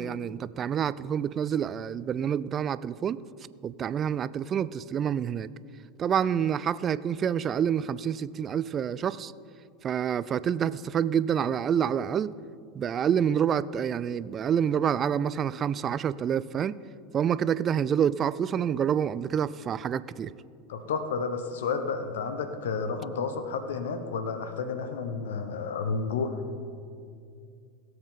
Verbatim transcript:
يعني انت بتعملها على التليفون، بتنزل البرنامج بتاعهم على التليفون وبتعملها من على التليفون وبتستلمها من هناك. طبعا حفلة هيكون فيها مش أقل من خمسين ستين ألف شخص. ف... فتلت هتستفاد جدا، على الأقل على الأقل بأقل من ربع الت- يعني بأقل من ربع العدد، مثلا خمسة عشر تلاف، فاهم؟ فهم كده كده هينزلوا يدفعوا فلوس، أنا مجربهم قبل كده في حاجات كتير. طب تحفة ده. بس سؤال بقى، انت عندك رقم تواصل حد هناك ولا نحتاج ان احنا ن- نروح؟